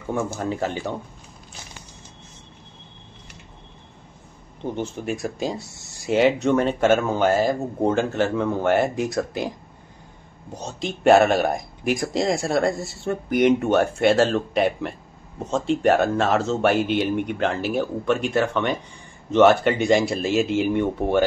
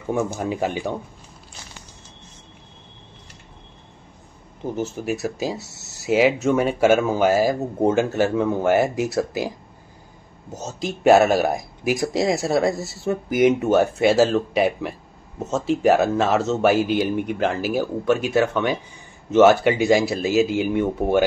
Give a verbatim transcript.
को मैं बाहर निकाल लेता हूँ। तो दोस्तों देख सकते हैं शेड जो मैंने कलर मंगवाया है वो गोल्डन कलर में मंगवाया है। देख सकते हैं बहुत ही प्यारा लग रहा है। देख सकते हैं ऐसा लग रहा है जैसे इसमें पेंट हुआ है फेदर लुक टाइप में, बहुत ही प्यारा। नार्जो बाई रियलमी की ब्रांडिंग है। ऊपर की तरफ हमें जो आजकल डिजाइन चल रही है रियलमी ओप्पो वगैरह